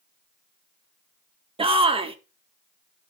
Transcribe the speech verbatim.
Die!